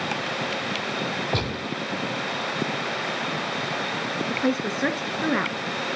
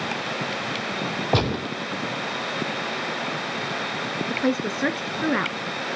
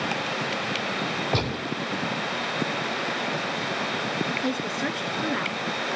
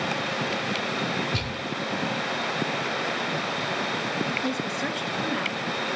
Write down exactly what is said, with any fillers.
Place was searched throughout.